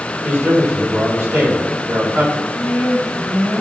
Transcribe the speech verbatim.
Please look into the drawing stable. Welcome.